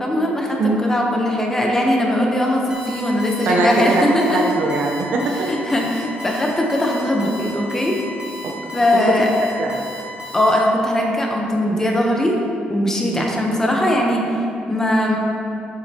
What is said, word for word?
فالمهم اخدت القطعه وكل حاجه، قال يعني لما يقول لي اه هثق فيه وانا لسه فانا كده شايفاها. هاكله يعني. فاخدت القطعه حطيتها في البوفيه. اوكي. ف اوكي، انت كنت هناك. اه انا كنت هناك، قمت مديه ظهري ومشيت عشان بصراحه يعني ما